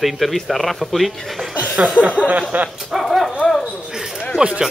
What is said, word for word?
Intervista a Rafa Poli. Most csak.